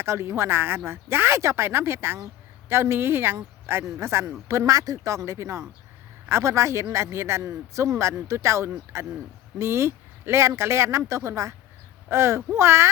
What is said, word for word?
เกาหลีหัวหน้ากันว่าย้ายเจ้าไปน้ำเพชรยังเจ้านี้ยังอันพระสันเพิ่นมาถูกต้องเลยพี่น้องเอาเพิ่นว่าเห็นอันเห็นอันซุ่มอันตุเจ้าอันนี้แลนกับแลนน้ำตัวเพิ่นว่าเออหัว